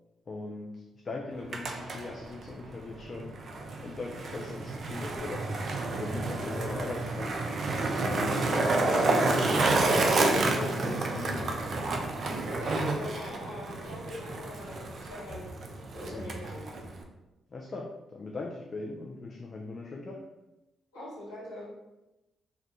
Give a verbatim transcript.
Und ich danke Ihnen, und wünsche Ihnen die erste Sitzung wird schon ein deutlich besseres Gefühl. Alles klar, dann bedanke ich mich bei Ihnen und wünsche noch einen wunderschönen Tag. Auch so, danke.